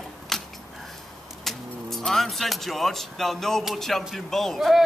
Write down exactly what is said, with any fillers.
I'm Saint George, now noble champion bold.